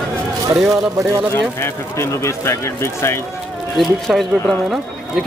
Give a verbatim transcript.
और ये वाला बड़े वाला भी है fifteen rupees packet, big size. ये बिग साइज भी ड्रम है ना। ये